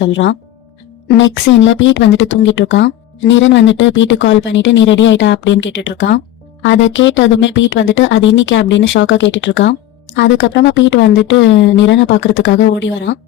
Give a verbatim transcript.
சொல்றான். நெக்ஸ்ட் சீன்ல பீட் வந்துட்டு தூங்கிட்டு இருக்கான். நிரன் வந்துட்டு பீட்டு கால் பண்ணிட்டு நீ ரெடி ஆயிட்டா அப்படின்னு கேட்டுட்டு இருக்கான். அதை கேட்டதுமே பீட் வந்துட்டு அது இன்னைக்கு அப்படின்னு ஷாக்கா கேட்டுட்டு இருக்கான். அதுக்கப்புறமா பீட் வந்துட்டு நிரனை பாக்குறதுக்காக ஓடி வரான்.